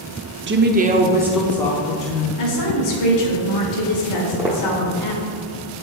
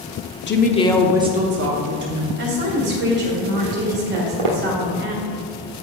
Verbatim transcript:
Jimmy Dale whistled softly. A silent screech remarked to his cousin Solomon